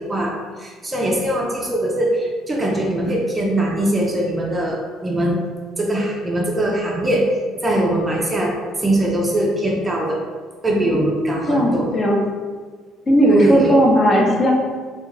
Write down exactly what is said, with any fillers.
话，虽然也是要技术，可是就感觉你们会偏难一些，所以你们的你们这个你们这个行业在我们马来西亚薪水都是偏高的，会比我们高很多。这样子呀。哎，你有说说马来西亚？